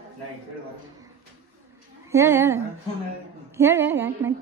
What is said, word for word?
ಹೇಳಿ ಹೇಳಿ ಹೇಳಿ ಯಾಕೆ